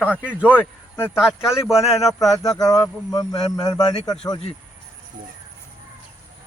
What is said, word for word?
ટાંકી જોઈ અને તાત્કાલિક બને એના પ્રયત્ન કરવા મહેરબાની કરશો જી.